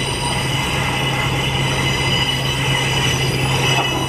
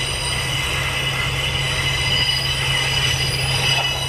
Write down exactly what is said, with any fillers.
(no speech)